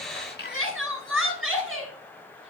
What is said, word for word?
They don't love me.